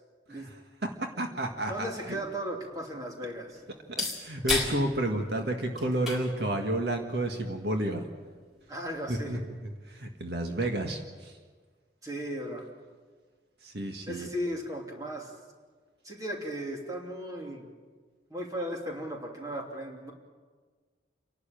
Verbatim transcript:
¿Dónde se queda todo lo que pasa en Las Vegas? Es como preguntar de qué color era el caballo blanco de Simón Bolívar. Algo así. En Las Vegas. Sí, bro. Sí, sí. Ese sí es como que más... Sí tiene que estar muy, muy fuera de este mundo para que no lo aprendan, ¿no?